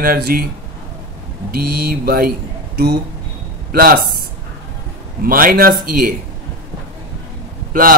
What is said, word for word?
energy d by two plus minus E A plus